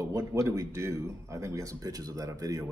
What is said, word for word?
What, what do we do? I think we have some pictures of that, a video.